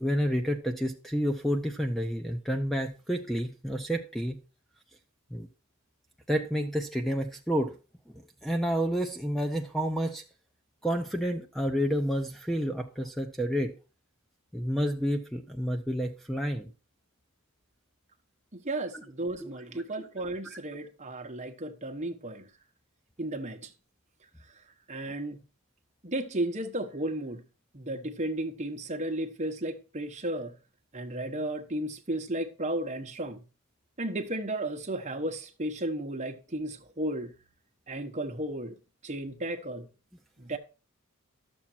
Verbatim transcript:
When a reader touches three or four defender he and turn back quickly or safety, that make the stadium explode. And I always imagine how much confident a raider must feel after such a raid. It must be must be like flying. Yes, those multiple points rate are like a turning points in the match, and they changes the whole mood. The defending team suddenly feels like pressure, and rather teams feels like proud and strong. And defender also have a special move like things hold, ankle hold, chain tackle,